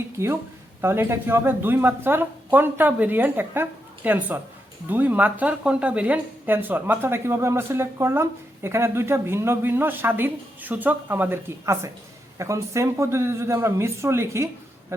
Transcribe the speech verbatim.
Cube, তাহলে এটা কি হবে দুই মাত্রার কন্ট্রাভেরিয়েন্ট একটা টেনসর, দুই মাত্রার কন্ট্রাভেরিয়েন্ট টেনসর। মাত্রাটা কিভাবে আমরা সিলেক্ট করলাম, এখানে দুইটা ভিন্ন ভিন্ন স্বাধীন সূচক আমাদের কি আছে। এখন সেম পদ্ধতিতে যদি আমরা মিশ্র লিখি